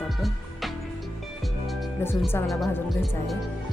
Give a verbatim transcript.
आपण लसूण चांगला भाजून घ्यायचा आहे.